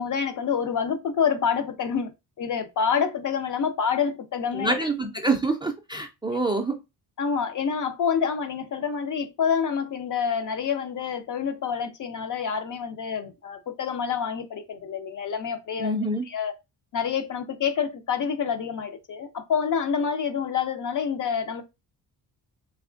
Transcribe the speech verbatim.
தான் எனக்கு வந்து ஒரு வகுப்புக்கு ஒரு பாட புத்தகம். இது பாட புத்தகம் இல்லாம பாடல் புத்தகம்னு பாடல் புத்தகம். ஓ! ஆமா. ஏன்னா அப்போ வந்து ஆமா நீங்க சொல்ற மாதிரி இப்போ தான் நமக்கு இந்த நெறைய வந்து தொழில்நுட்ப வளர்ச்சியினால யாருமே வந்து அ புத்தகமெல்லாம் வாங்கி படிக்கிறது இல்ல இல்லீங்களா? எல்லாமே அப்படியே வந்து ம்ஹ்ம். நெறைய நெறைய இப்ப நமக்கு கேட்கறதுக்கு கருவிகள் அதிகமாயிடுச்சு. அப்போ வந்து அந்த மாதிரி எதுவும் இல்லாததுனால இந்த நம்ம